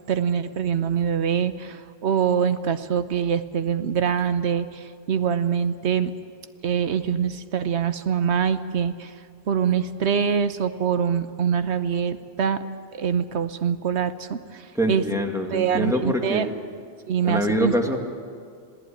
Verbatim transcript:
termine perdiendo a mi bebé, o en caso que ella esté grande, igualmente eh, ellos necesitarían a su mamá y que por un estrés o por un, una rabieta eh, me causó un colapso. Te es entiendo, te entiendo realmente porque y me han hace habido pensar. casos,